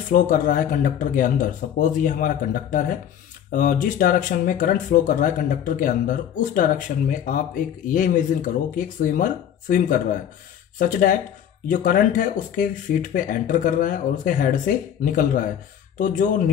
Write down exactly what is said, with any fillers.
Flow कर रहा है कंडक्टर के अंदर, सपोज ये हमारा कंडक्टर है, जिस डायरेक्शन में करंट फ्लो कर रहा है कंडक्टर के अंदर, उस डायरेक्शन में आप एक ये इमेजिन करो कि एक स्विमर स्विम कर रहा है, सच दैट जो करंट है उसके फीट पे एंटर कर रहा है और उसके हेड से निकल रहा है। तो जो